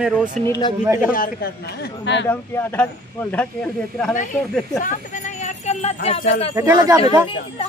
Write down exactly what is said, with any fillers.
रोशनी लगी तैयार करना है मैडम की आधा कोल्डा तेल देते रहा तो देते साथ में नहीं अकेला जा बेटा